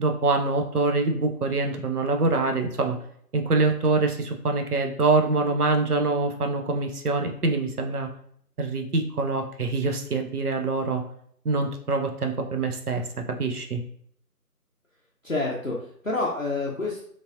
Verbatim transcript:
dopo hanno otto ore di buco rientrano a lavorare, insomma in quelle otto ore si suppone che dormono, mangiano, fanno commissioni, quindi mi sembra ridicolo che io stia a dire a loro: "Non t trovo tempo per me stessa", capisci? Certo, però, ehm, ques